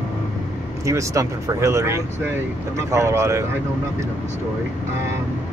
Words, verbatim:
He was stumping for well, Hillary say, at the Colorado. I know nothing of the story. Um,